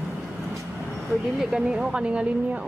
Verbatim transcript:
O dili kani o kaning linya.